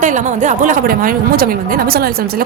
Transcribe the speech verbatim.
இல்லாமல் வந்து அபூலஹபுடைய மனைவி உம்மு ஜமீல் வந்து நபி ஸல்லல்லாஹு அலைஹி வஸல்லம்